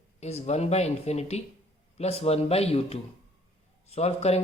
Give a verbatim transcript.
is one by infinity plus one by you to. Solve करेंगे